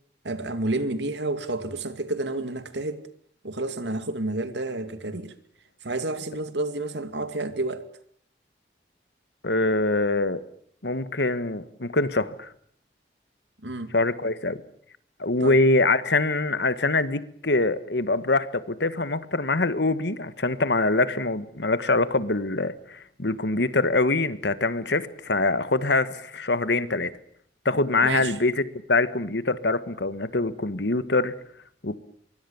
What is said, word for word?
ابقى ملم بيها وشاطر. بص انا كده كده ناوي ان انا اجتهد وخلاص، انا هاخد المجال ده ككارير. فعايز اعرف سي بلس بلس دي مثلا اقعد فيها قد ايه وقت؟ آه، ممكن ممكن شهر. امم. شهر كويس أوي. طيب. وعشان علشان اديك يبقى براحتك وتفهم اكتر معاها الاو بي، عشان انت ما لكش مو... مالكش علاقة بال بالكمبيوتر قوي، انت هتعمل شيفت، فاخدها في شهرين ثلاثة. تاخد معاها ماشي. البيزك بتاع الكمبيوتر، تعرف مكونات الكمبيوتر